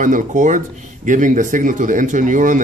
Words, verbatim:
spinal cord, giving the signal to the interneuron